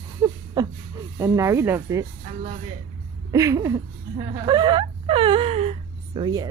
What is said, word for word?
And Nari loves it. I love it. So yes.